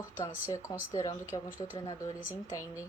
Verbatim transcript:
importância, considerando que alguns doutrinadores entendem